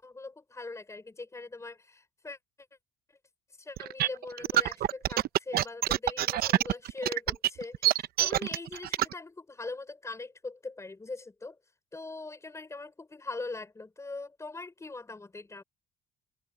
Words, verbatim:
ওগুলো খুব ভালো লাগে আরকি। যেখানে তোমার ফ্রেন্ডসরা মিলে মনে করে একসাথে খাচ্ছে বা তাদের ইমোশনগুলো শেয়ার করছে। তো মানে এই জিনিসটাতে আমি খুব ভালো মতো কানেক্ট করতে পারি, বুঝেছো তো? তো এই জন্য আরকি আমার খুবই ভালো লাগলো। তো তোমার কি মতামত এটা?